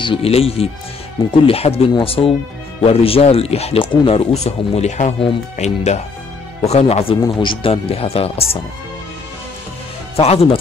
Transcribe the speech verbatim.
إليه من كل حدب وصوب، والرجال يحلقون رؤوسهم ولحاهم عنده، وكانوا يعظمونه جدا لهذا الصنم. فعظمت